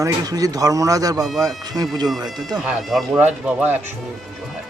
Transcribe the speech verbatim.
অনেকে শুনছি ধর্মরাজ আর বাবা একসঙ্গে পুজো হয়, তাই তো? হ্যাঁ, ধর্মরাজ বাবা একসঙ্গে পুজো হয়।